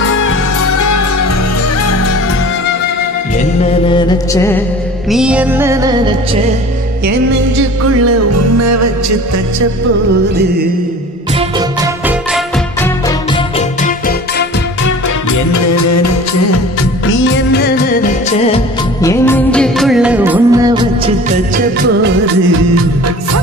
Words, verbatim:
என்ன நினைச்ச நீ என்ன நினைச்ச என் நெஞ்சுக்குள்ள உன்னை வச்சு தச்ச போது என்ன நினைச்ச நீ என்ன நினைச்ச என் நெஞ்சுக்குள்ள உன்னை வச்சு தச்ச போது